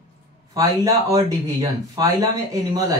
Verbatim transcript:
Phyla और division. Phyla में animal